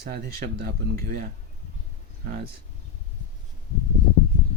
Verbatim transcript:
साधे शब्द आपण घेऊया आज.